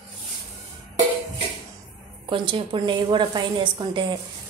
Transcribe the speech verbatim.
కొంచెం ఇప్పుడు నెయ్యి కూడా పైన వేసుకుంటే